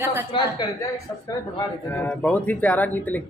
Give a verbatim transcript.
Subscribe कर दे, subscribe बढ़वा देते हैं। बहुत ही प्यारा गीत लिखते